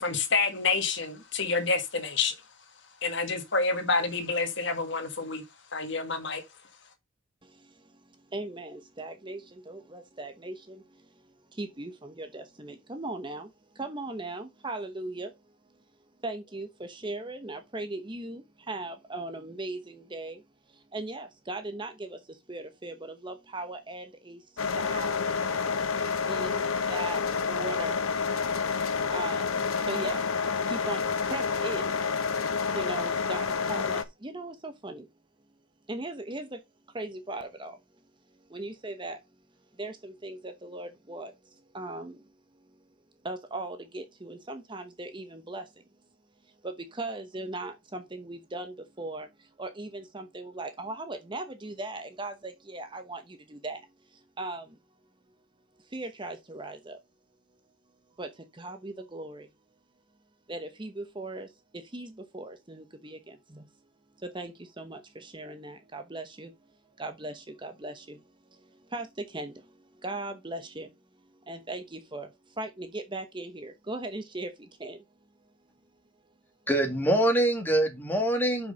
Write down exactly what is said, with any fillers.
from stagnation to your destination. And I just pray everybody be blessed and have a wonderful week. I yield my mic. Amen. Stagnation, don't let stagnation keep you from your destiny. Come on now. Come on now. Hallelujah. Thank you for sharing. I pray that you have an amazing day. And yes, God did not give us the spirit of fear, but of love, power, and a sound mind. Uh, so yeah, keep on press in. You know, God's calling us. You know, it's so funny. And here's here's the crazy part of it all. When you say that, there's some things that the Lord wants um, us all to get to, and sometimes they're even blessings. But because they're not something we've done before, or even something we're like, oh, I would never do that. And God's like, yeah, I want you to do that. Um, fear tries to rise up. But to God be the glory that if he before us, if he's before us, then who could be against us? So thank you so much for sharing that. God bless you. God bless you. God bless you. Pastor Kendall, God bless you. And thank you for fighting to get back in here. Go ahead and share if you can. Good morning. Good morning.